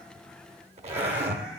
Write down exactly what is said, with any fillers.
(no speech)